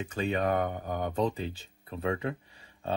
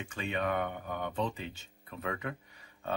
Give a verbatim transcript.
basically a, a voltage converter.